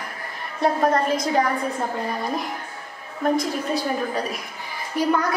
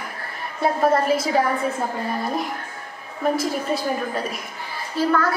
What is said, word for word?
లేకపోతే అట్లా ఇచ్చి డ్యాన్స్ వేసినప్పుడైనా కానీ మంచి రిఫ్రెష్మెంట్ ఉంటుంది. ఈ మాకు